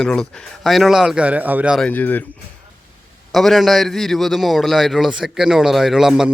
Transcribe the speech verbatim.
ഉള്ളത് അതിനുള്ള ആൾക്കാരെ അവർ അറേഞ്ച് ചെയ്ത് തരും. അപ്പോൾ രണ്ടായിരത്തി ഇരുപത് മോഡലായിട്ടുള്ള സെക്കൻഡ് ഓണറായിട്ടുള്ള അമ്പത്തി